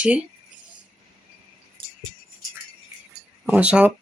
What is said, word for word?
আমার সব